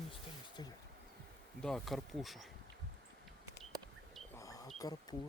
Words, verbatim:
стоять. Да, карпуша. А, карпуша.